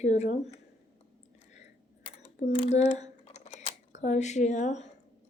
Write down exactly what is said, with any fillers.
yapıyorum. Bunu da karşıya